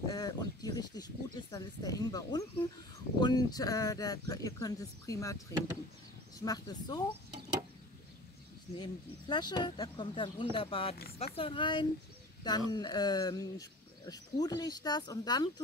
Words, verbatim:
äh, und die richtig gut ist, dann ist der Ingwer unten und äh, der, ihr könnt es prima trinken. Ich mache das so, ich nehme die Flasche, da kommt dann wunderbar das Wasser rein, dann ja. ähm, sprudel ich das und dann